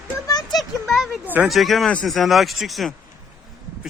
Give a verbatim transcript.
Dur ben çekeyim ben video. Sen çekemezsin, sen daha küçüksün.